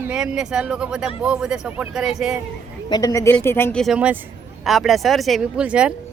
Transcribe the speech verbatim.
Ma'am ને sir લોકો બધા બહુ બધા સપોર્ટ કરે છે. મેડમને દિલથી થેન્ક યુ સો મચ. આપણા સર છે વિપુલ સર,